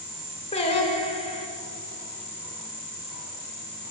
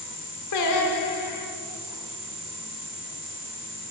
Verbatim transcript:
(no speech)